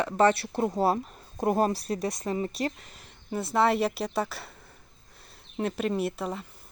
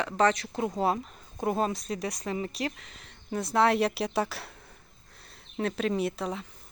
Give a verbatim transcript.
бачу кругом, кругом сліди слимаків. Не знаю, як я так не примітила.